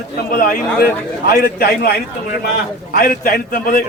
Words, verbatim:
ஐநூறு ஆயிரத்தி ஐநூறு ஐநூத்தி ஐம்பது ஆயிரத்தி ஐநூத்தி ஐம்பது